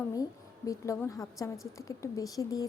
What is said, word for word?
আমি বিট লবণ হাফ চামচের থেকে একটু বেশি দিয়ে